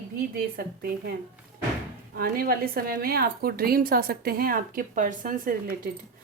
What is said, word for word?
भी दे सकते हैं। आने वाले समय में आपको ड्रीम्स आ सकते हैं आपके पर्सन से रिलेटेड।